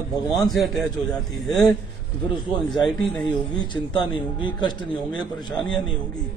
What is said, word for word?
भगवान से अटैच हो जाती है तो फिर उसको एंग्जाइटी नहीं होगी, चिंता नहीं होगी, कष्ट नहीं होंगे, परेशानियां नहीं होंगी।